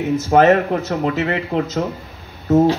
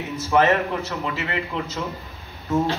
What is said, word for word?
inspire করছো, motivate করছো two